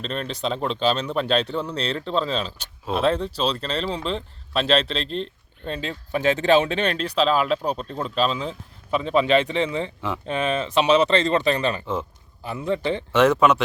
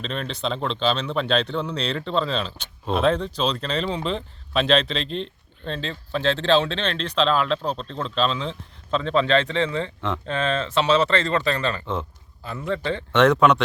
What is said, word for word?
ഇതിനു വേണ്ടി സ്ഥലം കൊടുക്കാമെന്ന് പഞ്ചായത്തിൽ വന്ന് നേരിട്ട് പറഞ്ഞതാണ്. അതായത് ചോദിക്കുന്നതിന് മുമ്പ് പഞ്ചായത്തിലേക്ക് വേണ്ടി പഞ്ചായത്ത് ഗ്രൗണ്ടിന് വേണ്ടി സ്ഥലം ആളുടെ പ്രോപ്പർട്ടി കൊടുക്കാമെന്ന് പറഞ്ഞ് പഞ്ചായത്തിൽ നിന്ന് സമ്മതപത്രം എഴുതി കൊടുത്തതാണ്. എന്നിട്ട്